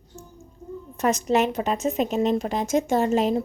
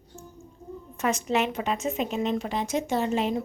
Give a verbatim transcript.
first line போட்டாச்சு, second line போட்டாச்சு, third line